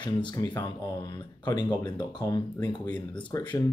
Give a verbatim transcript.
can be found on coding goblin dot com. Link will be in the description.